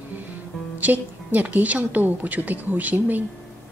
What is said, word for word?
Trích Nhật ký trong tù của Chủ tịch Hồ Chí Minh.